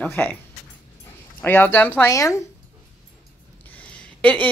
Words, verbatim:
Okay. Are y'all done playing? It is